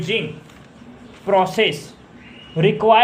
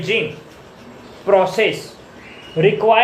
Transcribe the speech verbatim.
process required